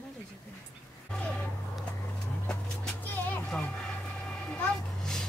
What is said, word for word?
نداره.